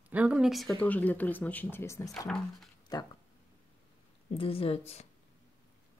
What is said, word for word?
Мексика тоже для туризма очень интересная страна. Так, desserts.